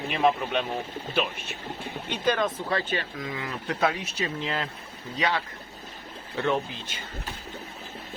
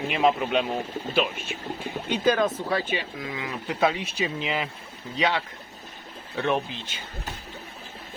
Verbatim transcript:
nie ma problemu dojść. I teraz słuchajcie, pytaliście mnie, jak robić